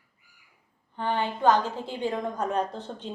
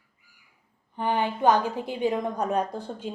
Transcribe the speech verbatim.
হ্যাঁ, একটু আগে থেকেই বেরোনো ভালো, এত সব জিনিস